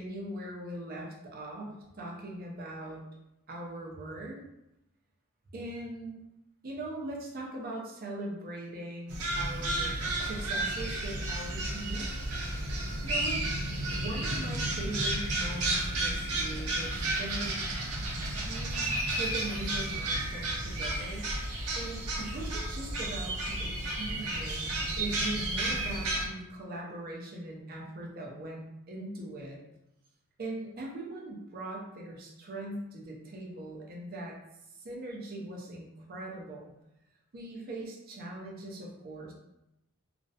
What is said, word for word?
Where we left off talking about our work. And, you know, let's talk about celebrating our successes with our team. You know, one of my favorite moments this year was when we did a major milestone together. So it wasn't just about the achievement, it was more about the collaboration and effort that went into it. And everyone brought their strength to the table, and that synergy was incredible. We faced challenges, of course,